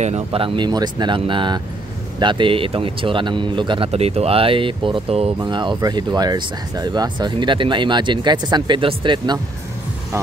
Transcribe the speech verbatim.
No? Parang memories na lang na dati itong itsura ng lugar na to dito ay puro to mga overhead wires, diba? So hindi natin ma-imagine kahit sa San Pedro Street, no?